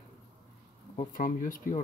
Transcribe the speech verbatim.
or from U S B or